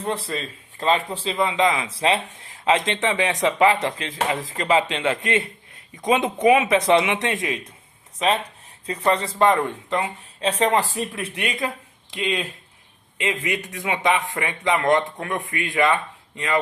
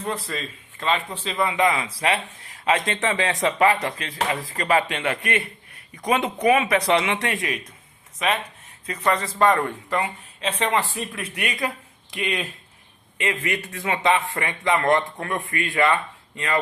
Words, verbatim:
você. Claro que você vai andar antes, né? Aí tem também essa parte, ó, que às vezes fica batendo aqui. E quando come, pessoal, não tem jeito, certo? Fica fazendo esse barulho. Então, essa é uma simples dica que evita desmontar a frente da moto, como eu fiz já em alguns